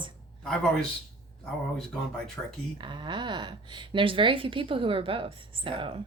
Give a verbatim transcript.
I've always, I've always gone by Trekkie. Ah, and there's very few people who are both, so. Yeah.